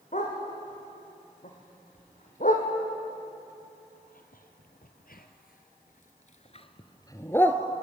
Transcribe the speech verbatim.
Oh.